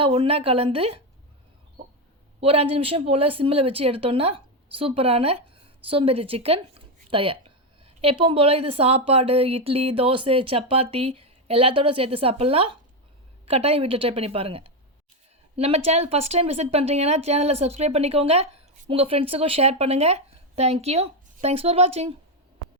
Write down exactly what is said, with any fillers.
ஒன்றா கலந்து ஒரு அஞ்சு நிமிஷம் போல் சிம்மில் வச்சு எடுத்தோன்னா சூப்பரான சோம்பேறி சிக்கன் தயார். எப்பவும் போல் இது சாப்பாடு, இட்லி, தோசை, சப்பாத்தி எல்லாத்தோடு சேர்த்து சாப்பிட்லாம். கட்டாயம் வீட்டில் ட்ரை பண்ணி பாருங்கள். நம்ம சேனல் ஃபஸ்ட் டைம் விசிட் பண்ணுறீங்கன்னா சேனலை சப்ஸ்கிரைப் பண்ணிக்கோங்க. உங்கள் ஃப்ரெண்ட்ஸுக்கும் ஷேர் பண்ணுங்கள். தேங்க்யூ. தேங்க்ஸ் ஃபார் வாட்சிங்.